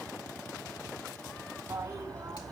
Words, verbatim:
(no speech)